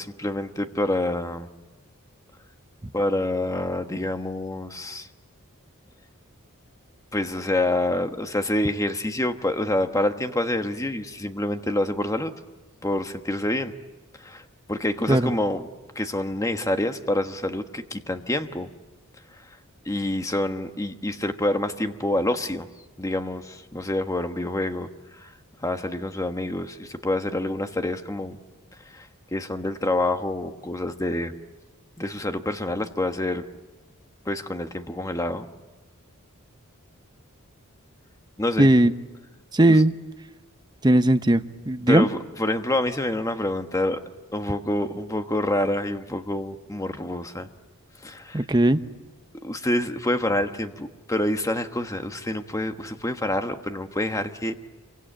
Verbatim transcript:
simplemente para, para, digamos, pues, o sea, o sea, hace ejercicio, pa- o sea, para el tiempo hace ejercicio y usted simplemente lo hace por salud, por sentirse bien. Porque hay cosas Claro, como que son necesarias para su salud que quitan tiempo y son, y, y usted le puede dar más tiempo al ocio, digamos, no sé, a jugar un videojuego, a salir con sus amigos, y usted puede hacer algunas tareas como que son del trabajo o cosas de, de su salud personal, las puede hacer pues con el tiempo congelado. No sé. sí, us- sí, tiene sentido. Pero, Dígame. por por ejemplo, a mí se me viene una pregunta un poco, un poco rara y un poco morbosa. Ok. Usted puede parar el tiempo, pero ahí está la cosa. Usted no puede, usted puede pararlo, pero no puede dejar que